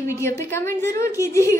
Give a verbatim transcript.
Video पे comment जरूर कीजिएगा।